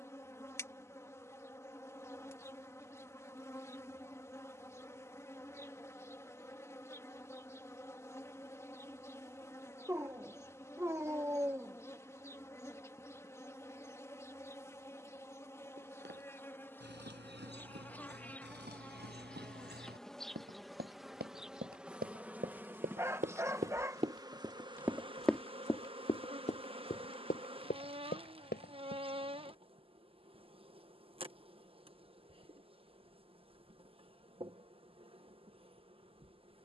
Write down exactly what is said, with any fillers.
(no speech)